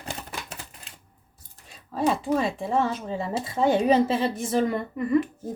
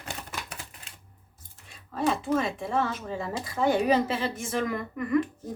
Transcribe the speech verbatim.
Ouais, la tour, elle était là. Hein, je voulais la mettre là. Il y a eu une période d'isolement. Mmh.